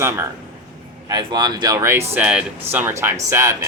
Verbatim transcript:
summer. As Lana Del Rey said, summertime sadness.